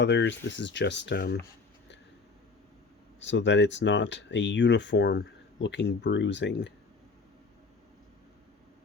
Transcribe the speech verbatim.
others. This is just um, so that it's not a uniform looking bruising.